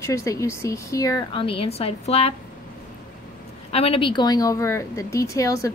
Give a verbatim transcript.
pictures that you see here on the inside flap. I'm going to be going over the details of